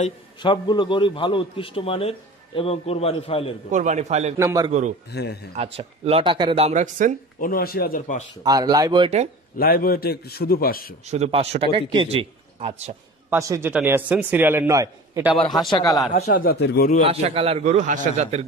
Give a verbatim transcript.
সবগুলো গরু ভালো উৎকৃষ্ট মানের এবং কোরবানি ফাইলের কোরবানি ফাইলের নাম্বার গরু। হ্যাঁ হ্যাঁ আচ্ছা, লট আকারে দাম রাখছেন উনআশি হাজার পাঁচশো, আর লাইভ ওয়েটে লাইভ ওয়েটে শুধু পাঁচশো শুধু পাঁচশো টাকা কেজি। আচ্ছা, পাশে যেটা নিয়ে আসছেন সিরিয়ালের নয়, এটা আবার হাসা কালার, হাসা জাতের গরু, হাসা কালার গরু, হাসা জাতের